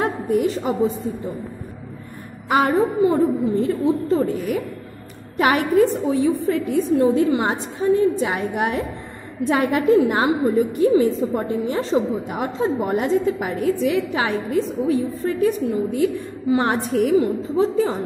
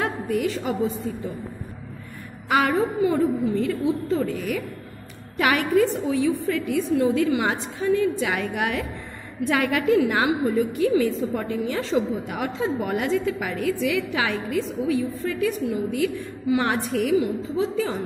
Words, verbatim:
দেশ অবস্থিত। আরব মরুভূমির উত্তরে টাইগ্রিস ও ইউফ্রেটিস নদীর মাঝখানের জায়গায় জায়গাটির নাম হলো কি মেসোপটেমিয়া সভ্যতা। অর্থাৎ বলা যেতে পারে যে টাইগ্রিস ও ইউফ্রেটিস নদীর মাঝে মধ্যবর্তী